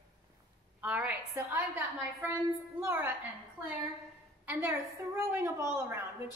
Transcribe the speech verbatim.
All right, so I've got my friends Laura and Claire, and they're throwing a ball around, which